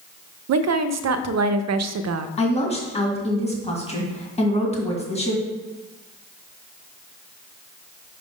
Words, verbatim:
Blink Iron stopped to light a fresh cigar. I launched out in this posture and rowed towards the ship.